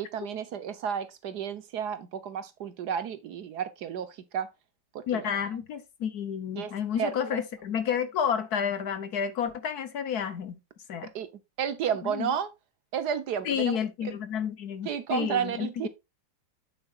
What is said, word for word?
Y también ese esa experiencia un poco más cultural y y arqueológica, porque Claro que sí, es hay mucho que ver ofrecer. Me quedé corta, de verdad, me quedé corta en ese viaje. O sea, y el tiempo, mm, ¿no? Es el tiempo, sí, tenemos el que tiempo que también. encontrar Sí, el el tiempo. tiempo.